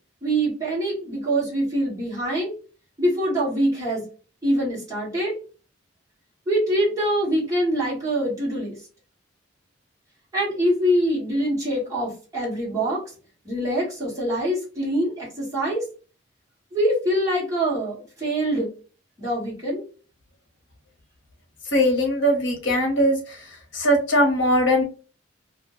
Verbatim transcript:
We panic because we feel behind before the week has even started. We treat the weekend like a to do list. And if we didn't check off every box, relax, socialize, clean, exercise, we feel like a failed the weekend. Failing the weekend is such a modern